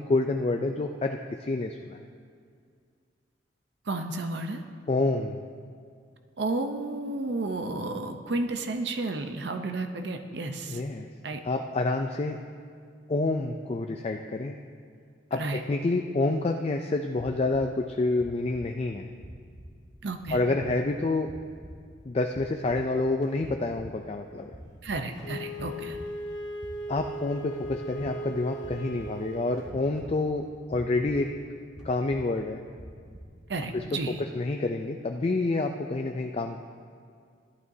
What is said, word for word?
Golden word है जो हर किसी ने सुना है। कौन-सा वर्ड है? ओम। ओह! Quintessential, how did I forget? Yes, yes. Right, आप आराम से ओम को रिसाइट करें। अब राइट, टेक्निकली ओम का भी एज़ सच बहुत ज़्यादा कुछ मीनिंग नहीं है ओके, और अगर है भी तो दस में से साढ़े नौ लोगों को नहीं पता है ओम का क्या मतलब है। करेक्ट, करेक्ट, ओके, आप ओम पे फ़ोकस करें, आपका दिमाग कहीं नहीं भागेगा और ओम तो ऑलरेडी एक कामिंग वर्ड है, तो इस करेक्ट, पे जी। फ़ोकस नहीं करेंगे तब भी ये आपको कहीं न कहीं काम